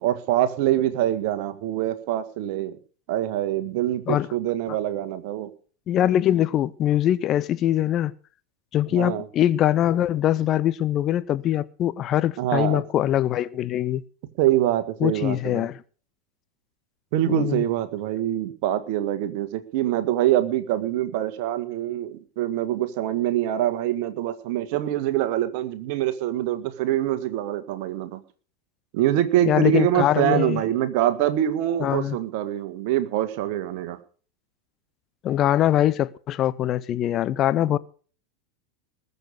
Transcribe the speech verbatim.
और फासले भी था एक गाना, हुए फासले, आय हाय दिल को और छू देने वाला गाना था वो। यार लेकिन देखो, म्यूजिक ऐसी चीज है ना, जो कि आप हाँ एक गाना अगर दस बार भी सुन लोगे ना, तब भी आपको हर टाइम हाँ, आपको अलग वाइब मिलेगी। सही बात है, वो सही चीज बात है है भाई। यार। बिल्कुल सही हम्म। बात है भाई। बात ही अलग है म्यूजिक की। मैं तो भाई अभी कभी भी परेशान हूँ, फिर मेरे को कुछ समझ में नहीं आ रहा भाई, मैं तो बस हमेशा म्यूजिक लगा लेता हूँ। जब भी मेरे सर में दर्द हो फिर भी म्यूजिक लगा लेता हूँ भाई मैं तो। म्यूजिक के एक यार तरीके लेकिन का मैं कार फैन हूँ भाई, में। मैं गाता भी हूँ और हाँ। सुनता भी हूँ, मुझे बहुत शौक है गाने का। तो गाना भाई सबको शौक होना चाहिए यार, गाना बहुत